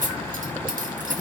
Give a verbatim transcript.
(no speech)